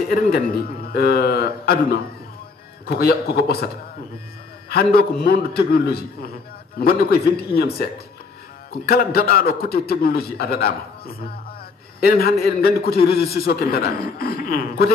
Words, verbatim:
eren gandi aduna koko koko ɓosata hande ko monde technologie gonɗen koye vingt et unième siècle ko kala daɗaɗo côté technologie a daɗama enen hande eɗen gandi côté réseaux sociaux ken daɗami côté